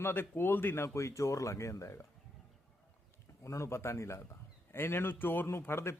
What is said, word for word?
ਉਹਨਾਂ ਦੇ ਕੋਲ ਦੀ ਨਾ ਕੋਈ ਚੋਰ ਲੰਘ ਜਾਂਦਾ ਹੈਗਾ, ਉਹਨਾਂ ਨੂੰ ਪਤਾ ਨਹੀਂ ਲੱਗਦਾ। ਇਹਨਾਂ ਨੂੰ ਚੋਰ ਨੂੰ ਫੜਦੇ